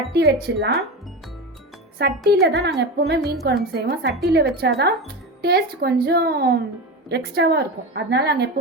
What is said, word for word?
சட்டி வச்சிடலாம். சட்டியில் தான் நாங்கள் எப்போவுமே மீன் குழம்பு செய்வோம். சட்டியில் வச்சாதான் டேஸ்ட் கொஞ்சம் எக்ஸ்ட்ராவாக இருக்கும். அதனால நாங்கள் எப்போ